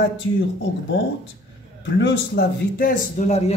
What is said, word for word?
La température augmente, plus la vitesse de la réaction